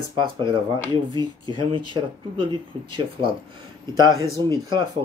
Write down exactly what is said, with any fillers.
espaço para gravar, eu vi que realmente era tudo ali que eu tinha falado. E tá resumido. Claro,